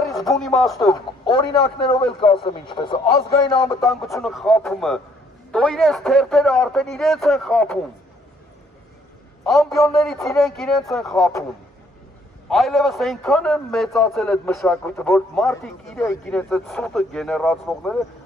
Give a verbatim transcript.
Բուն իմաստով օրինակներով էլ կասեմ ինչպես է, ազգային անվտանգությունը խափում է, դո իրենց թերթերը արդեն իրենց են խափում, ամբիոններից իրենք իրենց են խափում, այլևս այնքան են մեծացել այդ մշակույթը, որ մարդիկ իրենք իրենց այդ սուտը գեներացնողները